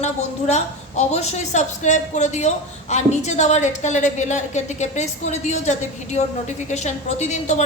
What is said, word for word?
না বন্ধুরা অবশ্যই সাবস্ক্রাইব করে দিও আর নিচে দেওয়া রেড কালারের বেল আইকনটিকে প্রেস করে দিও যাতে ভিডিওর নোটিফিকেশন প্রতিদিন তোমার